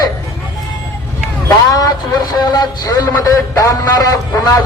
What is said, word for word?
पाच वर्षाला जेलमध्ये डांबणारा गुन्हा